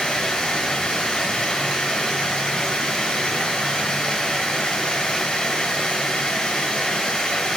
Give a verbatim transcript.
(no speech)